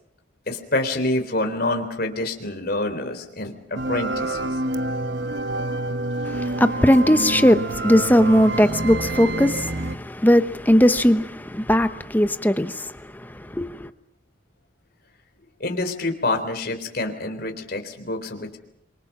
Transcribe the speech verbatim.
especially for non traditional learners and apprentices. Apprenticeships deserve more textbooks focus with industry backed case studies. Industry partnerships can enrich textbooks with